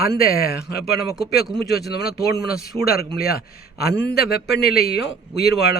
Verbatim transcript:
அந்த இப்போ நம்ம குப்பையை குமிச்சு வச்சுருந்தோம்னா தோணுனா சூடாக இருக்கும் இல்லையா, அந்த வெப்பநிலையும் உயிர் வாழ